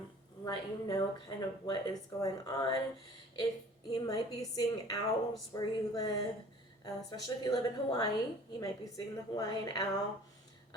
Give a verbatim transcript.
let you know kind of what is going on. If you might be seeing owls where you live, uh, especially if you live in Hawaii, you might be seeing the Hawaiian owl.